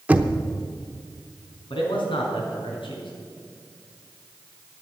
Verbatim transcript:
But it was not left for her to choose.